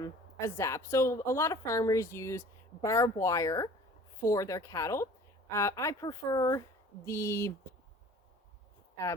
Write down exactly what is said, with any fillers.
a zap. So a lot of farmers use barbed wire for their cattle. Uh, I prefer the uh,